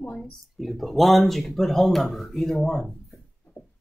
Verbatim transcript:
Ones. You can put ones, you can put whole number, either one.